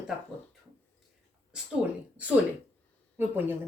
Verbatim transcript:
так от, столі, солі, ви поняли.